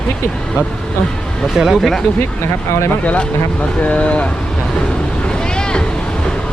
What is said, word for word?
พริกดิเราเราเจอแล้วดูพริกดูพริกนะครับเอาอะไรบ้างเจอแล้วนะครับเราเจอ